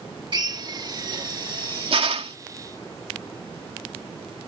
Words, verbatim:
(no speech)